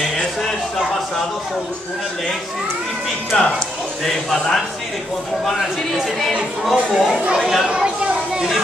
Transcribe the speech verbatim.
Esse está basado sobre uma lei científica de balance e de controle. Esse tem cromo,